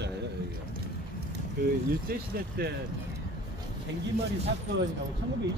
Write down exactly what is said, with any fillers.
그 일제시대 때 쟁기머리 사건이라고 천구백이십